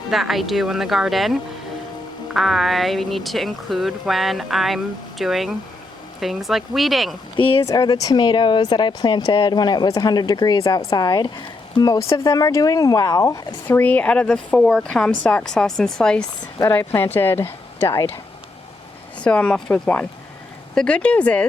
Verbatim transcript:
that I do in the garden, I need to include when I'm doing things like weeding. These are the tomatoes that I planted when it was one hundred degrees outside. Most of them are doing well. Three out of the four Comstock Sauce and Slice that I planted died. So I'm left with one. The good news is